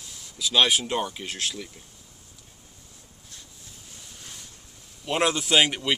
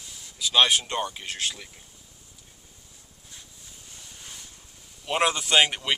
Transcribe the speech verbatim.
it's nice and dark as you're sleeping. One other thing that we